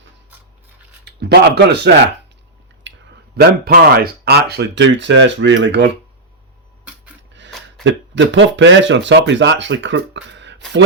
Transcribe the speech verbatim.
But I've got to say, them pies actually do taste really good. The the puff pastry on top is actually cr